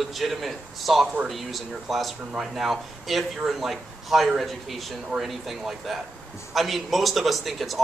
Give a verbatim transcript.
legitimate software to use in your classroom right now if you're in like higher education or anything like that. I mean, most of us think it's